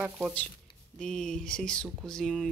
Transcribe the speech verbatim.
pacotes de esses sucozinhos